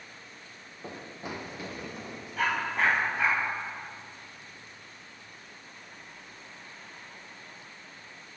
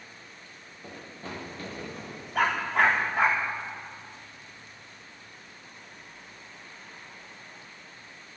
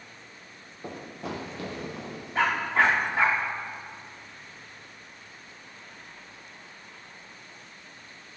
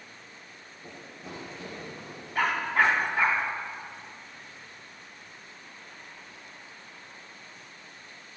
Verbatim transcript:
(no speech)